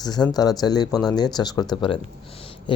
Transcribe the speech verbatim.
তারা চাইলে এই পোনা নিয়ে চাষ করতে পারেন।